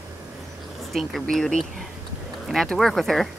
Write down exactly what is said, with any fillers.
Stinker beauty. Gonna have to work with her.